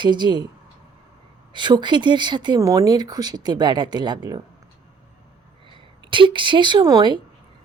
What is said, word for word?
সেজে সখীদের সাথে মনের খুশিতে বেড়াতে লাগলো। ঠিক সে সময়